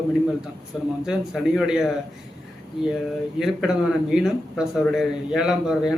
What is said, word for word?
Minimal தான். So நம்ம வந்து சனியோடைய இருப்பிடமான மீனம் ப்ளஸ் அவருடைய ஏழாம் பார்வையான